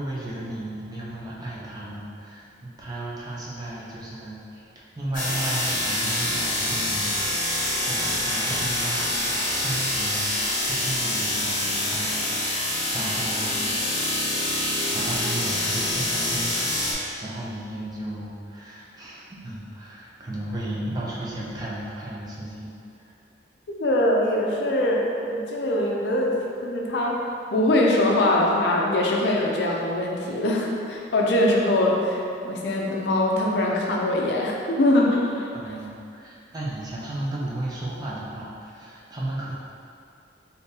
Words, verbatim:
为觉得你没有那么爱他嘛，他他现在就是另外另外一个然后然后里面就嗯可能会闹出一些不太不太的事情。这个也是，嗯，这个有一个问题，就是他不会说话的话，也是会有这样的问题的。哦，这个时候，我现在的猫它忽然看了我一眼。嗯，那以前他们都不会说话的话，他们可